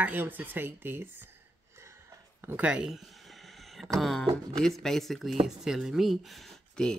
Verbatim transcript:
I am to take this. Okay. Um, this basically is telling me that